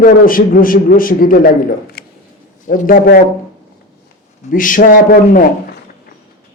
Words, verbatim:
বড় শীঘ্র শীঘ্র শিখিতে লাগিল। অধ্যাপক বিস্ময়াপন্ন